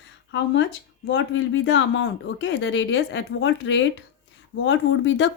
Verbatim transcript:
how much, what will be the amount, okay, the radius, at what rate, what would be the